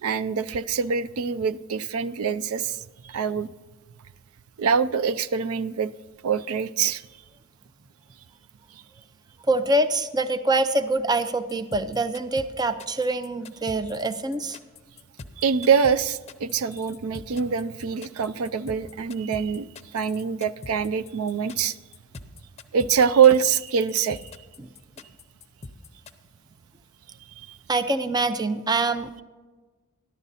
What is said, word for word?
and the flexibility with different lenses. I would love to experiment with portraits. Portraits that requires a good eye for people, doesn't it? Capturing their essence. It does. It's about making them feel comfortable and then finding that candid moments. It's a whole skill set. I can imagine. I am